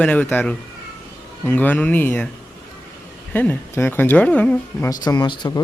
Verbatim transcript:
બનાવ્યું તારું ઊંઘવાનું નહીં યાર હે ને તને ખંજવાળું આમાં મસ્ત મસ્ત